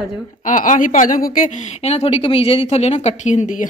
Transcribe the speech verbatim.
ਆਹੀ ਪਾ ਜਾਂ ਕਿਉਂਕਿ ਇਹਨਾਂ ਥੋੜੀ ਕਮੀਜ਼ ਦੀ ਥੱਲੇ ਨਾ ਇਕੱਠੀ ਹੁੰਦੀ ਆ।